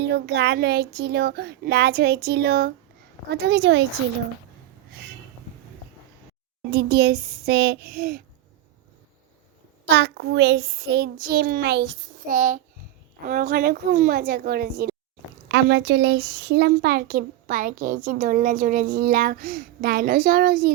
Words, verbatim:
গান হয়েছিল, নাচ হয়েছিল, কত কিছু হয়েছিল। দিদি এসছে, পাকু এসছে, জেম্মা এসছে, আমরা ওখানে খুব মজা করেছিলাম। আমরা চলে এসেছিলাম পার্কে, পার্কে এসে দোলনা জুড়ে দিলাম, ডাইনোসরও ছিল।